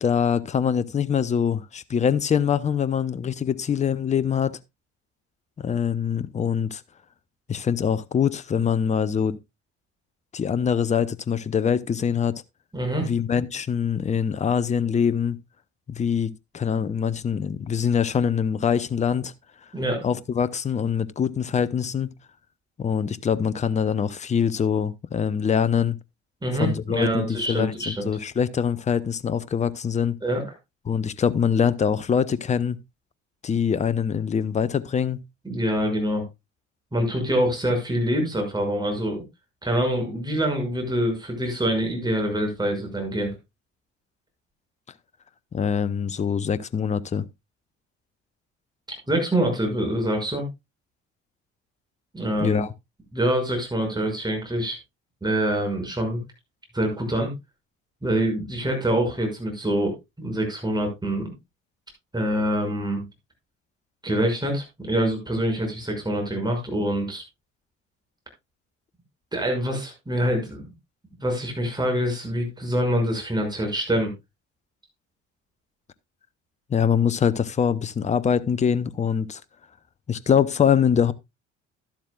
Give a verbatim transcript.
Da kann man jetzt nicht mehr so Spirenzchen machen, wenn man richtige Ziele im Leben hat. Ähm, und ich finde es auch gut, wenn man mal so die andere Seite zum Beispiel der Welt gesehen hat, wie Mhm. Menschen in Asien leben, wie, keine Ahnung, in manchen, wir sind ja schon in einem reichen Land Ja. aufgewachsen und mit guten Verhältnissen. Und ich glaube, man kann da dann auch viel so ähm, lernen von so Mhm. Ja, Leuten, die das stimmt, vielleicht das in so stimmt. schlechteren Verhältnissen aufgewachsen sind. Ja. Und ich glaube, man lernt da auch Leute kennen, die einem im Leben weiterbringen. Ja, genau. Man tut ja auch sehr viel Lebenserfahrung. Also, keine Ahnung, wie lange würde für dich so eine ideale Weltreise dann gehen? Ähm, so sechs Monate. Sechs Monate, w- sagst du? Ähm, Ja. ja, sechs Monate hört sich eigentlich ähm, schon sehr gut an. Weil ich hätte auch jetzt mit so sechs Monaten ähm, gerechnet. Ja, also persönlich hätte ich sechs Monate gemacht und der- was mir halt, was ich mich frage, ist, wie soll man das finanziell stemmen? Ja, man muss halt davor ein bisschen arbeiten gehen und ich glaube vor allem in der